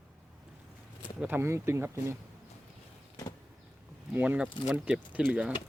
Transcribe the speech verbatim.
ก็ทำให้มันตึงครับทีนี้ม้วนครับม้วนเก็บที่เหลือครับ